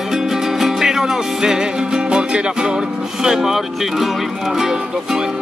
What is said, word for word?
pero no sé por qué la flor se marchitó y muriendo fue.